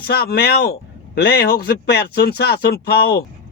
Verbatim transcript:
ซาแมวเล่หกสิบแปดซุนซ่าซุนเผา